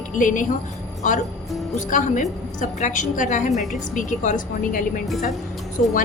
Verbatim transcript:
लेने हो और उसका हमें सब्ट्रैक्शन करना है मैट्रिक्स बी के कॉरस्पॉन्डिंग एलिमेंट के साथ। So one